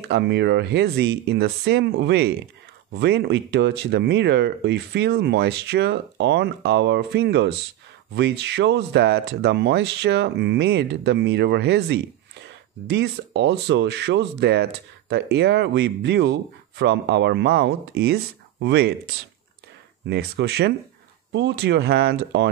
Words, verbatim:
a mirror hazy in the same way. When we touch the mirror, we feel moisture on our fingers, which shows that the moisture made the mirror hazy. This also shows that the air we blew from our mouth is wet. Next question. Put your hand on